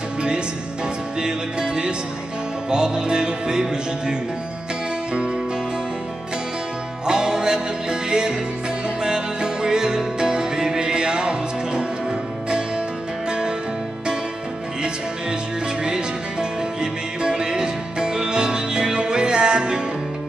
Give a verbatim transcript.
Listen, it's a delicatessen of all the little favors you do. All wrap them together, no matter the weather, baby, I always come through. It's a measure of treasure, and give me a pleasure, loving you the way I do.